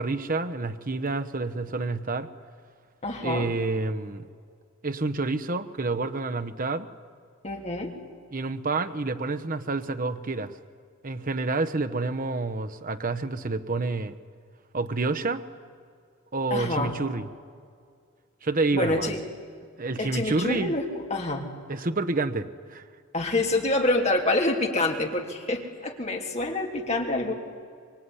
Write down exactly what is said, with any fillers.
parrilla, en la esquina suelen, suelen estar. Eh, es un chorizo que lo cortan a la mitad uh-huh. y en un pan y le pones una salsa que vos quieras. En general se le ponemos, acá siempre se le pone o criolla o Ajá. chimichurri. Yo te digo, bueno, chi el, el chimichurri, chimichurri Ajá. es súper picante. Ah, eso te iba a preguntar, ¿cuál es el picante? Porque me suena el picante algo